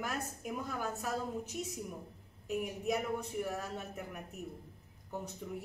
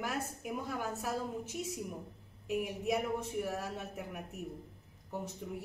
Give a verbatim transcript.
Además, hemos avanzado muchísimo en el diálogo ciudadano alternativo, construyendo